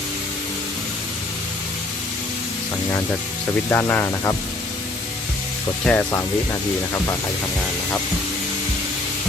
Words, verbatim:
สั่งงานจากสวิตช์ด้านหน้านะครับกดแช่สามวินาทีนะครับฝาไทยทำงานนะครับ